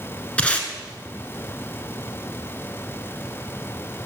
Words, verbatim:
(no speech)